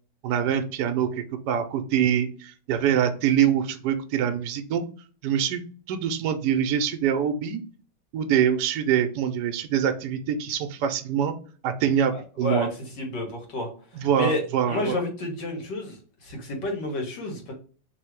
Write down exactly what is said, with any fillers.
on avait un piano quelque part à côté, il y avait la télé où je pouvais écouter la musique. Donc, je me suis tout doucement dirigé sur des hobbies ou des, sur, des, comment dirais, sur des activités qui sont facilement atteignables pour Ouais, moi. accessible pour toi. Voilà, Mais voilà, moi, j'ai voilà. envie de te dire une chose, c'est que c'est pas une mauvaise chose.